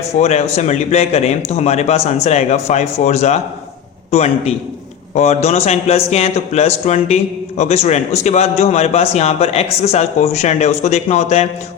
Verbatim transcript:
Four है उससे multiply करें तो हमारे पास आंसर आएगा फाइव फोर ज़ा ट्वेंटी, और दोनों साइन प्लस के हैं तो प्लस ट्वेंटी। ओके स्टूडेंट, उसके बाद जो हमारे पास यहाँ पर x के साथ कोफिशिएंट है उसको देखना होता है,